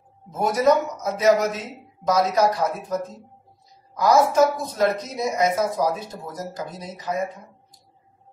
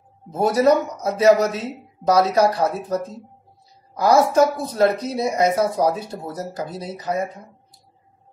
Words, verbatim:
भोजनम अद्यावधि बालिका खादितवती। आज तक उस लड़की ने ऐसा स्वादिष्ट भोजन कभी नहीं खाया था।